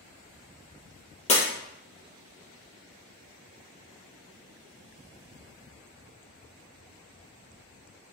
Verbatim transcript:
(no speech)